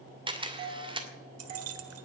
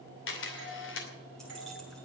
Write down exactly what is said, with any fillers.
(no speech)